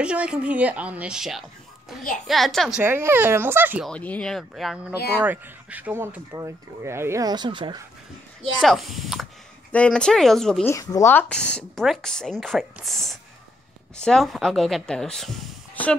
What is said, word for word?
originally competed on this show. Yes. Yeah, it sounds fair. Yeah, most actually, yeah, I'm gonna yeah. bury. I still want to bury. Yeah, yeah, it sounds fair. Yeah. So, the materials will be blocks, bricks, and crates. So, I'll go get those. So.